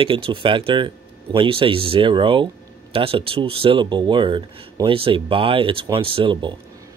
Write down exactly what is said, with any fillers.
Take into factor, when you say zero, that's a two syllable word. When you say buy, it's one syllable.